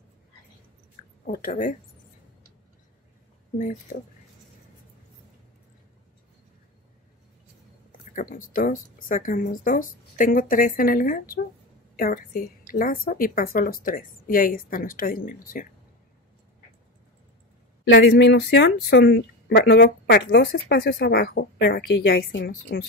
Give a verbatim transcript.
Otra vez meto, sacamos dos, sacamos dos, tengo tres en el gancho y ahora sí lazo y paso los tres y ahí está nuestra disminución. La disminución son, nos va a ocupar dos espacios abajo, pero aquí ya hicimos un